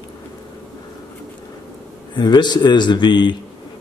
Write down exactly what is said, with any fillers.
And this is the